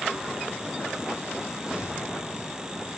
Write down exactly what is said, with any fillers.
(no speech)